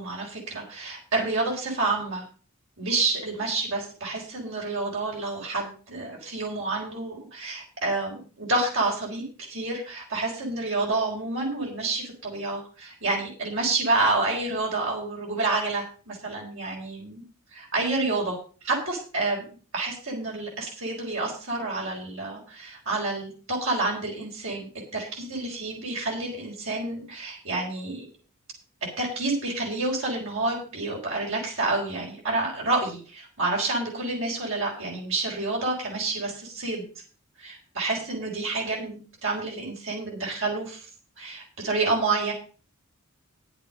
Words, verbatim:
على فكرة، الرياضة بصفة عامة، مش المشي بس، باحس إن الرياضة لو حد في يومه عنده آآ ضغط عصبي كتير، باحس إن الرياضة عمومًا والمشي في الطبيعة، يعني المشي بقى أو أي رياضة أو ركوب العجلة مثلًا، يعني أي رياضة، حتى الص آآ باحس إن ال الصيد بيأثّر على ال على الطاقة اللي عند الإنسان، التركيز اللي فيه بيخلّي الإنسان يعني التركيز بيخلّيه يوصل إن هو بيبقى relax أوي يعني، أنا رأيي، ما أعرفش عند كل الناس والّا لأ، يعني مش الرياضة كمشي بس، الصيد، باحس إنه دي حاجة بتعمل الإنسان بتدخّله في بطريقة معيّنة.